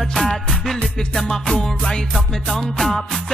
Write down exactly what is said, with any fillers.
chat. The lyrics them a flow right off me tongue top.